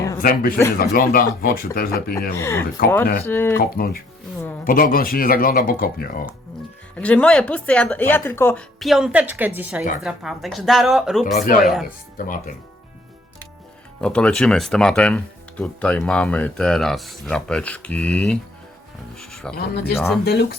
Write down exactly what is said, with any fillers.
W zęby się nie zagląda, w oczy też lepiej nie, bo może kopnę, oczy... kopnąć. No. Pod ogon się nie zagląda, bo kopnie, o. Także moje puste, ja, tak. ja tylko piąteczkę dzisiaj tak. zdrapałam, także Daro, rób Teraz swoje. Ja jadę z tematem. No to lecimy z tematem. Tutaj mamy teraz drapeczki. Mam nadzieję, że ten deluxe